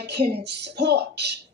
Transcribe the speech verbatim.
I can spot